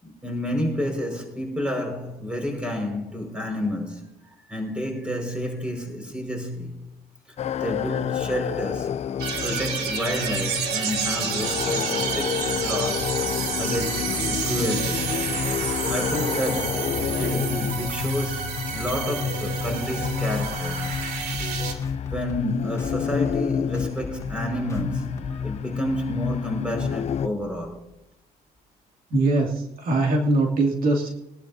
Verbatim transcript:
In many places, people are very kind to animals and take their safety seriously. They build shelters, protect wildlife, and have strict strict laws against cruelty. I think that it, it shows a lot of the country's character. When a society respects animals, it becomes more compassionate overall. Yes, I have noticed this